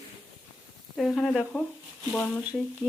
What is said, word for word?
তো এখানে দেখো বরমশাই কি